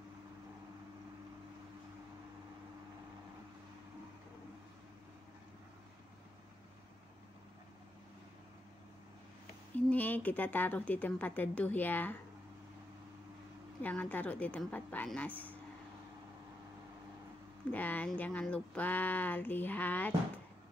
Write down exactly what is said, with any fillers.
Ini kita taruh di tempat teduh ya, jangan taruh di tempat panas. Dan jangan lupa lihat